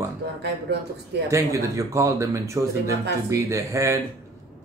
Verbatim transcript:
Tuhan, kami berdoa untuk setiap Thank orang. you that you called them and chosen Terima them kasih. to be the head